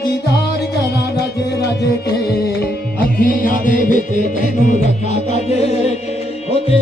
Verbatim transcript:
ਦੀਦਾਰ ਕਰਾਂ ਰਜ ਰਜ ਕੇ ਅੱਖੀਆਂ ਦੇ ਵਿੱਚ ਤੈਨੂੰ ਰੱਖਾਂ ਕੱਜ